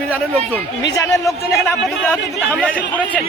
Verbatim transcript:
মিজানের লোকজন মিজানের লোকজন এখানে আপনাদের হামলা শুরু করেছেন।